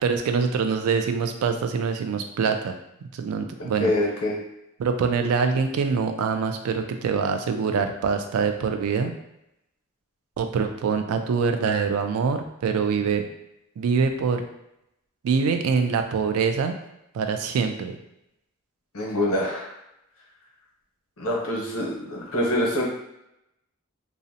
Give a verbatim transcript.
Pero es que nosotros no decimos pasta, sino decimos plata. Entonces, no ent- Ok, bueno, ok. proponerle a alguien que no amas, pero que te va a asegurar pasta de por vida. O propon a tu verdadero amor, pero vive, vive por, vive en la pobreza para siempre. Ninguna. No, pues eh, prefiero estar